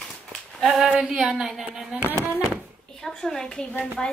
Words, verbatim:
Äh, Lia, nein, nein, nein, nein, nein, nein. Ich habe schon ein Kleber, weil